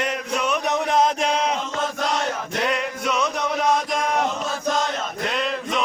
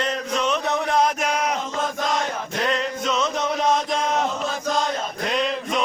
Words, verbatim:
زود اولاده